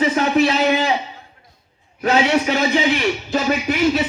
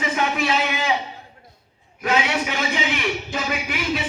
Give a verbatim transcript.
साथी आए हैं राजेश करोजिया जी, जो अपनी टीम के